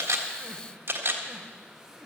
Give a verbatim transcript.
(no speech)